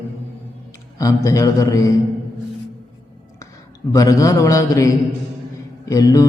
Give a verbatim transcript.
ಅಂತ ಹೇಳಿದ್ರಿ. ಬರಗಾಲ ಒಳಗ್ರಿ ಎಲ್ಲೂ